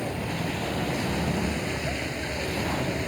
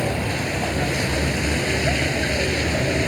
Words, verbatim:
(no speech)